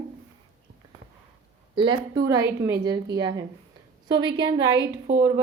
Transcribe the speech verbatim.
Left to right major किया है. So we can write forward